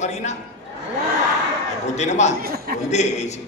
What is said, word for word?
Marina? Mabuti naman. Kundi,